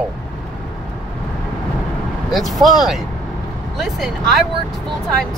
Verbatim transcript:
It's fine. Listen, I worked full-time